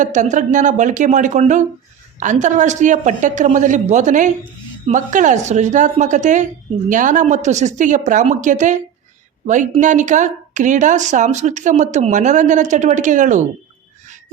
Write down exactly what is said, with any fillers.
ತಂತ್ರಜ್ಞಾನ ಬಳಕೆ ಮಾಡಿಕೊಂಡು ಅಂತಾರಾಷ್ಟ್ರೀಯ ಪಠ್ಯಕ್ರಮದಲ್ಲಿ ಬೋಧನೆ, ಮಕ್ಕಳ ಸೃಜನಾತ್ಮಕತೆ, ಜ್ಞಾನ ಮತ್ತು ಶಿಸ್ತಿಗೆ ಪ್ರಾಮುಖ್ಯತೆ, ವೈಜ್ಞಾನಿಕ, ಕ್ರೀಡಾ, ಸಾಂಸ್ಕೃತಿಕ ಮತ್ತು ಮನರಂಜನಾ ಚಟುವಟಿಕೆಗಳು